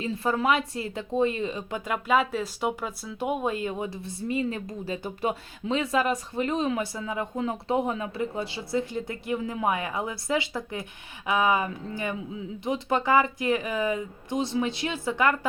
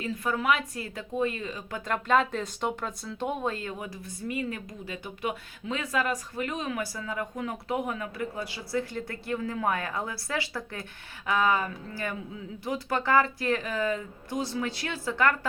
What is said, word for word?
інформації такої потрапляти стопроцентової от в ЗМІ не буде. Тобто ми зараз хвилюємося на рахунок того, наприклад, що цих літаків немає. Але все ж таки тут по карті туз мечів, це карта